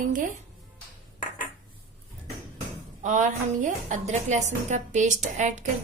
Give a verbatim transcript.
देंगे और हम ये अदरक लहसुन का पेस्ट ऐड कर